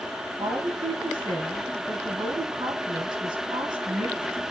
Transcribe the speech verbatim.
All the papers said that the vote of confidence was cast mute.